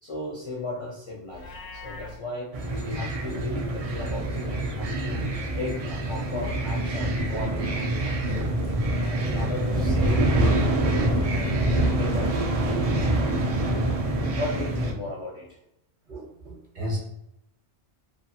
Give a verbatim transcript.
So save water, save life. So that's why we have to be really careful about it. We have to take a proper action what we have to do uh, in order to save the water. What do you think more about it? Yes,